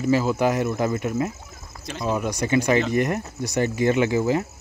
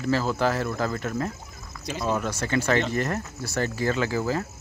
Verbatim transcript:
में होता है रोटावेटर में, और सेकंड साइड ये है जिस साइड गियर लगे हुए हैं।